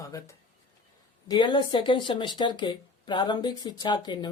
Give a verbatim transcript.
स्वागत है। D L S second semester के प्रारंभिक शिक्षा के